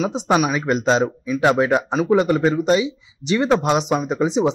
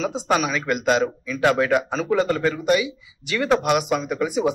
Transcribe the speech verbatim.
ఉన్నత స్థానానికి వెళ్తారు. ఇంటా బయట అనుకూలతలు పెరుగుతాయి. జీవిత భాగస్వామితో కలిసి